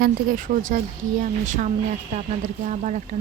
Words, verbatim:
এখান থেকে সোজা গিয়ে আমি সামনে একটা আপনাদেরকে আবার একটা